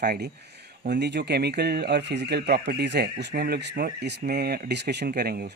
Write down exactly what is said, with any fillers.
Friday. Only जो chemical और physical properties है उसमें हम लोग इसमें इसमें डिस्कशन करेंगे।